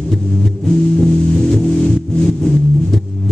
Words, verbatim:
(no speech)